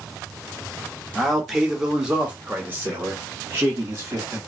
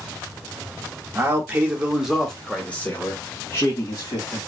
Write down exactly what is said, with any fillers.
I'll pay the villains off, cried the sailor, shaking his fist at